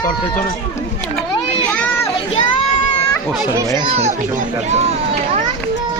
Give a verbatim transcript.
তোর পেছনে ও সরি ভাই সরি